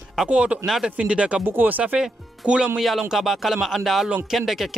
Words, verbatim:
ako nata findita ka buko safe kula mu yalon ka ba kalama anda allon kende ke